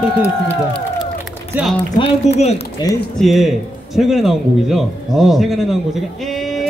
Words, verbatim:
시작하겠습니다. 자, 아, 다음 곡은 엔시티의 최근에 나온 곡이죠. 어. 최근에 나온 곡 중에